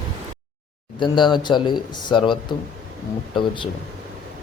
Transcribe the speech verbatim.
ഇതെന്താണെന്ന് വെച്ചാൽ സർവത്തും മുട്ട പൊരിച്ചതും.